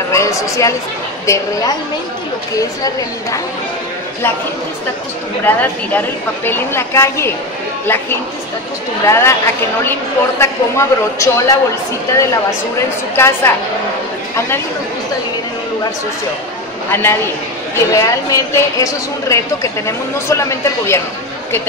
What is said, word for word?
redes sociales de realmente lo que es la realidad. La gente está acostumbrada a tirar el papel en la calle, la gente está acostumbrada a que no le importa cómo abrochó la bolsita de la basura en su casa. A nadie nos gusta vivir en un lugar sucio, a nadie. Y realmente eso es un reto que tenemos no solamente el gobierno, que